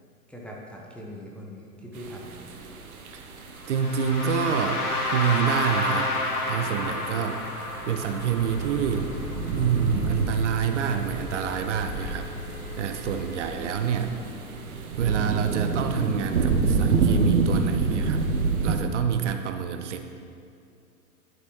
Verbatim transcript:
เกี่ยวกับสารเคมีคนที่พี่ทำจริงๆก็มีบ้างครับแต่ส่วนใหญ่ก็เป็นสารเคมีที่อันตรายบ้างไม่อันตรายบ้างนะครับแต่ส่วนใหญ่แล้วเนี่ยเวลาเราจะต้องทำงานกับสารเคมีตัวไหนเนี่ยครับเราจะต้องมีการประเมินเสร็จ